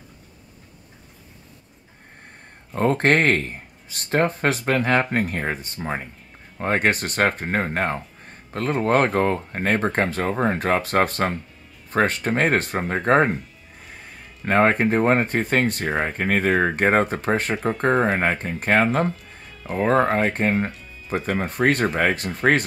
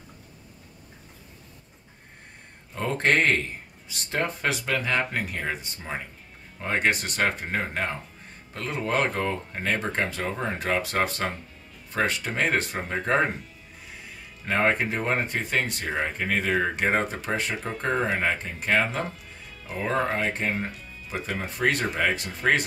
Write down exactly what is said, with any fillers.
Okay, stuff has been happening here this morning. Well, I guess it's afternoon now. But a little while ago, a neighbor comes over and drops off some fresh tomatoes from their garden. Now I can do one of two things here. I can either get out the pressure cooker and I can can them, or I can put them in freezer bags and freeze them.